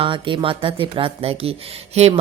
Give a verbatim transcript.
के माता से प्रार्थना की, हे